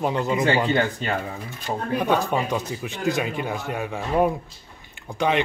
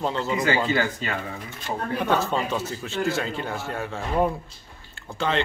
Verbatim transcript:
van az a tizenkilenc robbant. Nyelven. Hát ez fantasztikus, tizenkilenc nyelven van. A táj